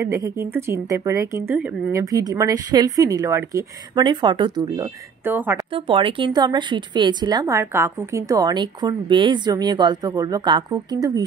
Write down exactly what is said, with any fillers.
দেখে কিন্তু চিনতে পেরে কিন্তু ভিডিও মানে সেলফি নিল আর কি, মানে ফটো তুললো। তো হঠাৎ তো পরে কিন্তু আমরা সিট পেয়েছিলাম, আর কাকু কিন্তু অনেকক্ষণ বেশ জমিয়ে গল্প করলো। কাকু কিন্তু